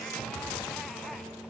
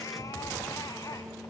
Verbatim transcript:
(no speech)